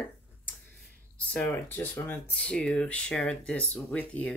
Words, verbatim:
So I just wanted to share this with you.